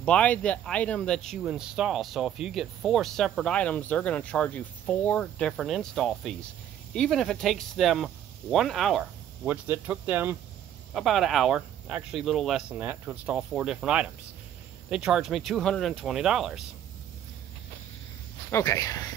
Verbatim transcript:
by the item that you install. So if you get four separate items, they're going to charge you four different install fees. Even if it takes them one hour, which that took them about an hour, actually a little less than that, to install four different items. They charged me two hundred twenty dollars. Okay,